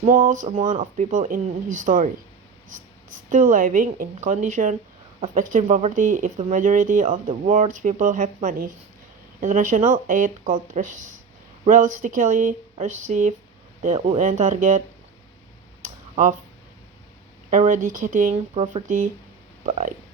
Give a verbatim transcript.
small amount of people in history, still living in condition of extreme poverty if the majority of the world's people have money. International aid could realistically achieve the U N target of eradicating poverty by